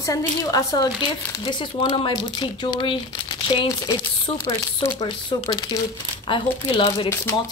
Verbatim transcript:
Sending you as a gift. This is one of my boutique jewelry chains. It's super super super cute. I hope you love it. It's multi